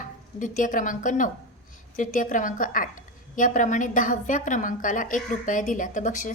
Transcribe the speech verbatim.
द्वितीय क्रमांक नऊ, तृतीय क्रमांक आठ, याप्रमाणे दहाव्या क्रमांकाला एक रुपया दिला तर बक्षीस